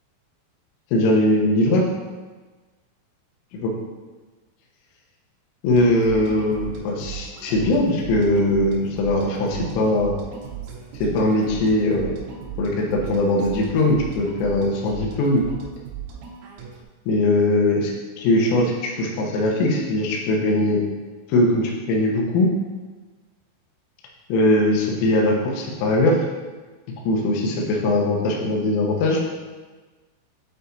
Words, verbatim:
T'as déjà une livreur? Je sais pas. Euh, bah, c- c'est bien parce que ça va, enfin, c'est pas, c'est pas un métier euh, pour lequel tu as besoin d'avoir de diplôme, tu peux le faire euh, sans diplôme. Mais euh, ce qui est chiant, c'est que tu touches pas un salaire fixe, c'est-à-dire que tu peux gagner peu comme tu peux gagner beaucoup. Euh, ils sont payés à la course et pas à l'heure. Du coup, ça aussi, ça peut être un avantage comme un désavantage.